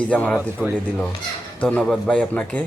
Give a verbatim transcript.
এই যে আমার হাতে তুলে দিল। ধন্যবাদ ভাই আপনাকে।